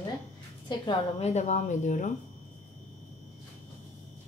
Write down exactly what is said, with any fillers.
Tekrarlamaya devam ediyorum.